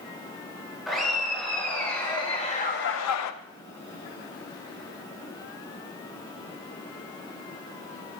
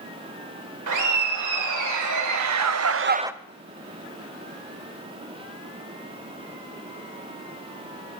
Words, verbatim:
(no speech)